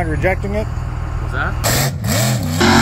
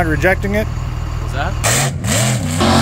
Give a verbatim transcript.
Rejecting it? What's that?